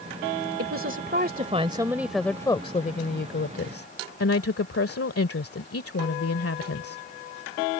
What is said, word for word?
It was a surprise to find so many feathered folks living in the eucalyptus, and I took a personal interest in each one of the inhabitants.